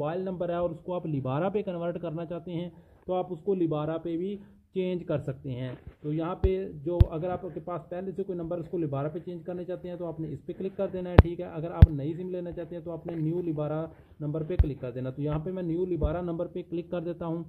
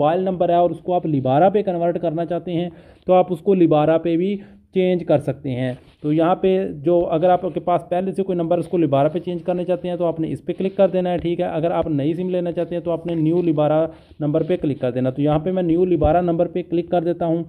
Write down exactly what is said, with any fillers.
Mobile number है और उसको आप लिबारा पे कन्वर्ट करना चाहते हैं तो आप उसको लिबारा पे भी चेंज कर सकते हैं। तो यहाँ पे जो अगर आपके पास पहले से कोई नंबर उसको लिबारा पे चेंज करना चाहते हैं तो आपने इस पर क्लिक कर देना है, ठीक है। अगर आप नई सिम लेना चाहते हैं तो आपने न्यू लिबारा नंबर पे क्लिक कर देना। तो यहाँ पे मैं न्यू लिबारा नंबर पे क्लिक कर देता हूँ।